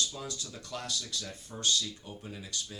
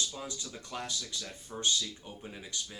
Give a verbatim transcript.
corresponds to the classics at first seek, open, and expand.